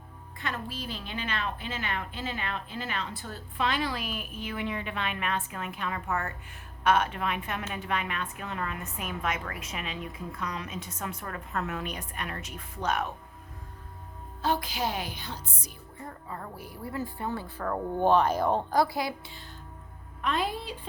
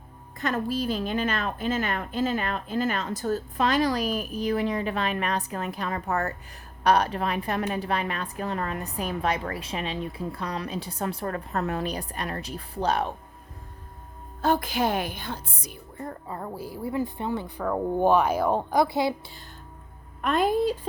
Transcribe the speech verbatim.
kind of weaving in and out, in and out, in and out, in and out, until finally you and your divine masculine counterpart, uh, divine feminine, divine masculine, are on the same vibration, and you can come into some sort of harmonious energy flow. Okay, let's see, where are we? We've been filming for a while. Okay, I think